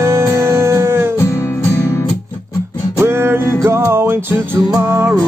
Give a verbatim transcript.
Where you going to tomorrow?